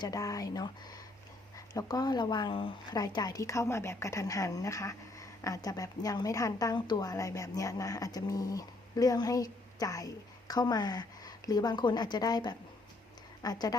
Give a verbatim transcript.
จะได้เนาะแล้วก็ระวังรายจ่ายที่เข้ามาแบบกระทันหันนะคะอาจจะแบบยังไม่ทันตั้งตัวอะไรแบบเนี้ยนะอาจจะมีเรื่องให้จ่ายเข้ามาหรือบางคนอาจจะได้แบบอาจจะ